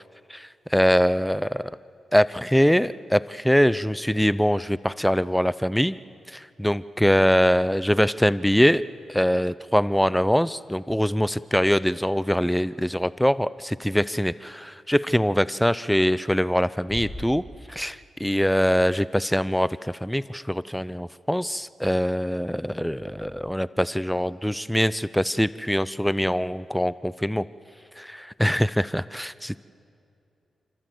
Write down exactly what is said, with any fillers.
Heu, après après je me suis dit: «Bon, je vais partir aller voir la famille». Donc heu, j'avais acheté un billet, heu, trois mois en avance. Donc heureusement, cette période, ils ont ouvert les les aéroports, c'était vacciné. J'ai pris mon vaccin, je suis je suis allé voir la famille et tout et heu, j'ai passé un mois avec la famille quand je suis retourné en France. Heu, on a passé genre deux semaines se passer, puis on se remis en encore en confinement. C'est